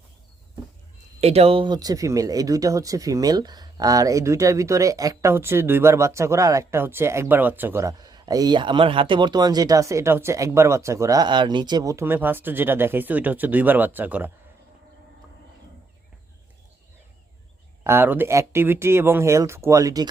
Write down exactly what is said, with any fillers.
এটাও হচ্ছে ফিমেল, এই দুইটা হচ্ছে ফিমেল। আর এই দুইটার ভিতরে একটা হচ্ছে দুইবার বাচ্চা করা আর একটা হচ্ছে একবার বাচ্চা করা। এই আমার হাতে বর্তমান যেটা আছে এটা হচ্ছে একবার বাচ্চা করা, আর নিচে প্রথমে ফার্স্ট যেটা দেখাইছি ওইটা হচ্ছে দুইবার বাচ্চা করা। আর ওদের অ্যাক্টিভিটি এবং হেলথ কোয়ালিটি